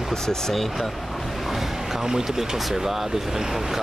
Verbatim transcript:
sessenta. Carro muito bem conservado, já vem com